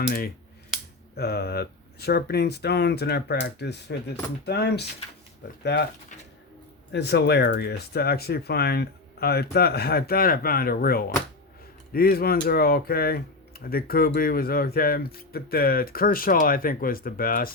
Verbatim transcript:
the uh, sharpening stones, and I practice with it sometimes. But that is hilarious to actually find. I thought I thought I found a real one. These ones are okay. The Kubi was okay, but the Kershaw I think was the best.